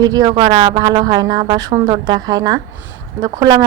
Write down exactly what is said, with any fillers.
video করা ভালো হয় না বা সুন্দর দেখায় না, কিন্তু খোলামেলা